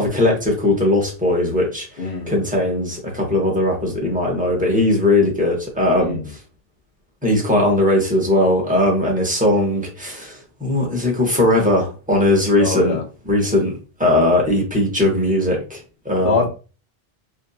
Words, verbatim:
a collective called The Lost Boys, which mm. contains a couple of other rappers that you might know, but he's really good. Um, mm. He's quite underrated as well. Um, and his song, what is it called? Forever, on his recent oh, yeah. recent uh, E P Jug Music. Um, oh,